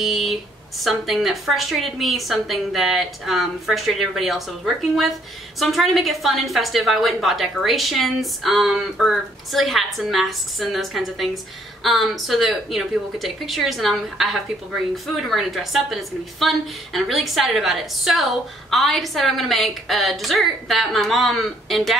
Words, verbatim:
something that frustrated me, something that um, frustrated everybody else I was working with. So I'm trying to make it fun and festive. I went and bought decorations, um, or silly hats and masks and those kinds of things, um, so that, you know, people could take pictures, and I'm, I have people bringing food, and we're going to dress up, and it's going to be fun, and I'm really excited about it. So I decided I'm going to make a dessert that my mom and dad